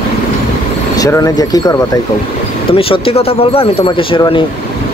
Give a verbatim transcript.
শেরওয়ানি দিয়ে কি করবা তাই কও? তুমি সত্যি কথা বলবা, আমি তোমাকে শেরওয়ানি